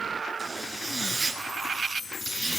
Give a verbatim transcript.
(no speech)